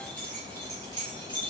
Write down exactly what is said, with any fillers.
(no speech)